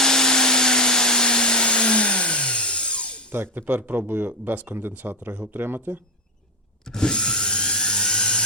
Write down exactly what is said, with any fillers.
Так, тепер пробую без конденсатора його втримати.